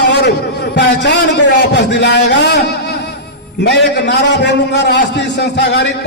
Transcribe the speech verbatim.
और पहचान को वापस दिलाएगा। मैं एक नारा बोलूंगा, राष्ट्रीय संस्थागारिक